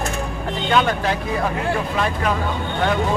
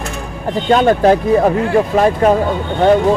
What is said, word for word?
अच्छा, क्या लगता है कि अभी जो फ्लाइट का है वो